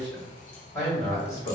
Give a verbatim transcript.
I am not disposed